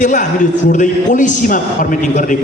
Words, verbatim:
त्यसलाई हामीले छोड्दै पोलिसीमा फर्मेटिङ गर्दै